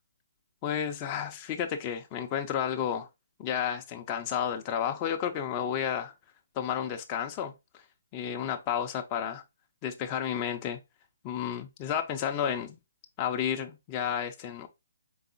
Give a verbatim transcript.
Pues ah, fíjate que me encuentro algo ya este, cansado del trabajo. Yo creo que me voy a tomar un descanso y una pausa para despejar mi mente. Mm, estaba pensando en abrir ya este,